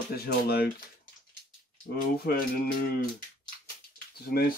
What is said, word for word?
Het is heel leuk. We hoeven er nu, tenminste